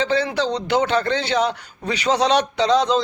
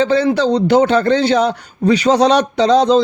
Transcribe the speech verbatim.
पर्यंत उद्धव ठाकरेंच्या विश्वासाला तडा जाऊ